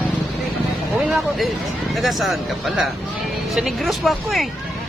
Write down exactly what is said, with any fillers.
Uwi na ako. Eh, taga saan ka pala? Sa Negros pa ako eh.